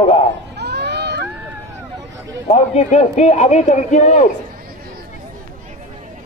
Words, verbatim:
होगा और की दृष्टि अभी तक की ओर